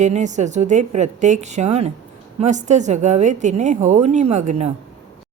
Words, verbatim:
તેને સજુ દે પ્રत्येक क्षण, मस्त जगावे तिने होऊनी मग्न।